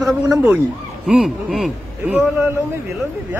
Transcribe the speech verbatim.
他不能摸你。嗯嗯。这个那那没别了没别。